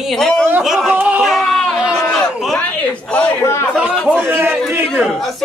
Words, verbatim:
Oh, what the fuck? That is crazy.